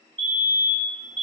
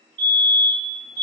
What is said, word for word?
(no speech)